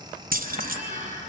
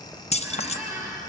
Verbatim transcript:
(no speech)